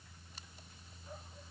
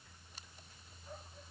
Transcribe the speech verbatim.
(no speech)